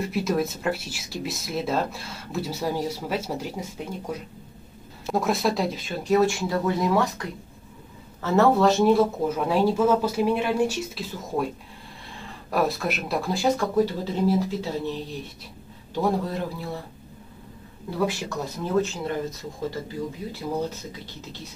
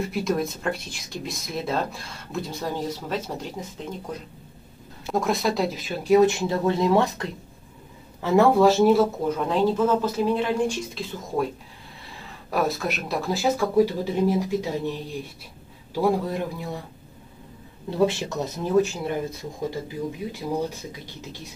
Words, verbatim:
Впитывается практически без следа. Будем с вами ее смывать, смотреть на состояние кожи. Ну, красота, девчонки. Я очень довольна и маской. Она увлажнила кожу. Она и не была после минеральной чистки сухой, скажем так. Но сейчас какой-то вот элемент питания есть. Тон выровняла. Ну, вообще класс. Мне очень нравится уход от Bio Beauty. Молодцы какие такие.